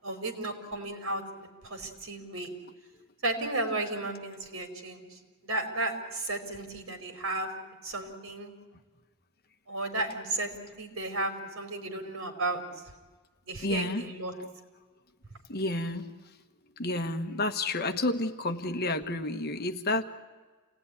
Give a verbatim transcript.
of it not coming out in a positive way. So I think that's why human beings fear change. That that certainty that they have with something, or that uncertainty they have with something they don't know about, they fear it Yeah. a lot. Yeah. Yeah. That's true. I totally completely agree with you. It's that